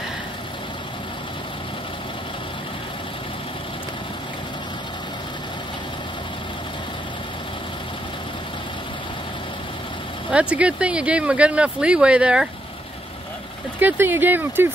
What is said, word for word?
Well, that's a good thing you gave him a good enough leeway there. It's a good thing you gave him two